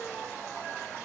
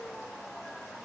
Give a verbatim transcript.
(no speech)